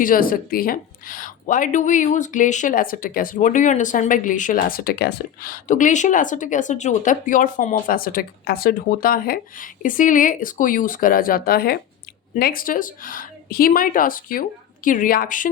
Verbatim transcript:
की जा सकती है। Why do we use glacial acetic acid? What do you understand by glacial acetic acid? तो glacial acetic acid जो होता है pure form of acetic acid होता है, इसीलिए इसको यूज़ करा जाता है। Next is he might ask you कि रिएक्शन